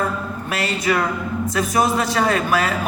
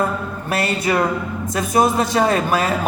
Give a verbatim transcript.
major. Це все означає